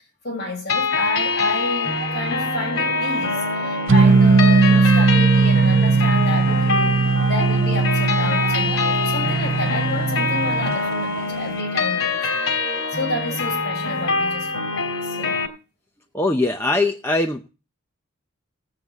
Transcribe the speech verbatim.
For myself, I, I kind of find the peace, find the you know stability, and understand that okay, there will be ups and downs in life, or something like that. I learn something or another from the beach every time I visit. So that is so special about beaches for me. So Oh yeah, I I'm